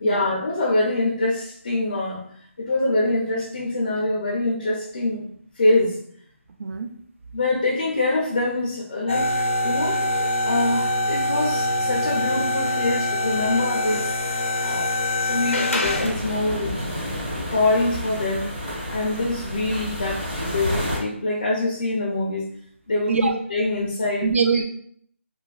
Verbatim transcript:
Yeah, it was a very interesting. Uh, it was a very interesting scenario, very interesting phase where taking care of them is uh, like you know uh, it was such a beautiful phase to remember those uh, sweet little small toys for them and this wheel that they would keep like as you see in the movies they would Yeah, keep playing inside. maybe.